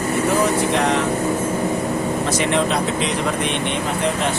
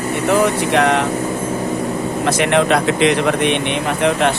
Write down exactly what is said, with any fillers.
itu jika mesinnya udah gede seperti ini, maksudnya udah